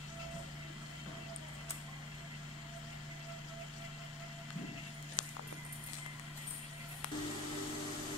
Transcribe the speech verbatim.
(no speech)